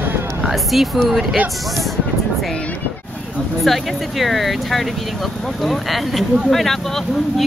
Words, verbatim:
uh, seafood. It's, it's insane. So I guess if you're tired of eating loco moco and pineapple, you